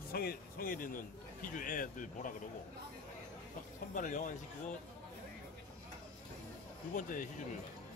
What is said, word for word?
성일, 성일이는 피주 애들 보라 그러고 선발을 영환시키고 두 번째 희주를